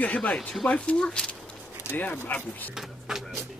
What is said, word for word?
Got hit by a two by four? Yeah, I'm, I'm